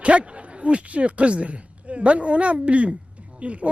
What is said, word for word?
Kek uç kızdır. Ben ona bileyim.